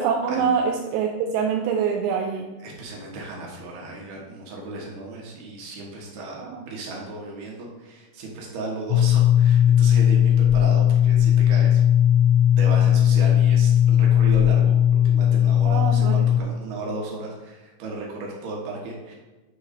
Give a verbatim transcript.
fauna es especialmente de de ahí. Especialmente ajá, la flora, hay unos árboles enormes y siempre está brisando o lloviendo, siempre está lodoso, entonces hay que ir bien preparado porque si te caes, te vas a ensuciar y es un recorrido largo, creo que más de una hora, no sé Ay. cuánto, ca una hora, dos horas para recorrer todo el parque.